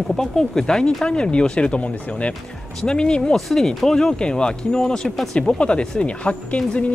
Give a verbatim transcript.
コパ航空だいにターミナル利用していると思うんですよね。ちなみにもうすでに搭乗券は昨日の出発地ボゴタですでに発券済みに